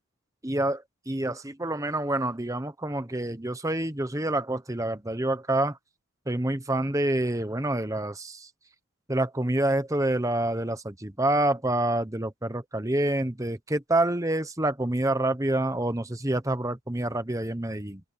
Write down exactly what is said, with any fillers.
Y, a- y así por lo menos, bueno, digamos como que yo soy, yo soy de la costa y la verdad yo acá soy muy fan de, bueno, de las, de las comidas esto de la, de las salchipapas, de los perros calientes. ¿Qué tal es la comida rápida? O no sé si ya estás a probar comida rápida ahí en Medellín.